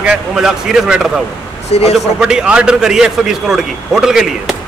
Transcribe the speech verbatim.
वो मजाक serious matter था वो। जो प्रॉपर्टी आज डन करी है एक सौ बीस करोड़ की होटल के लिए,